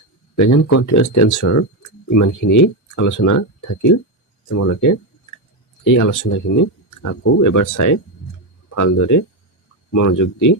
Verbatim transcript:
Present continuous টেন্সৰ ইমানখিনি আলোচনা থাকিল। তোমালোকে এই আলোচনাখিনি আকৌ এবাৰ চাই ভালদৰে মনোযোগ দি